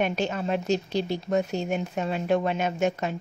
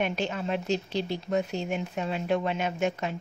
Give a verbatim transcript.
అంటే అమర్దీప్ కి big boss season seven లో వన్ ఆఫ్ ద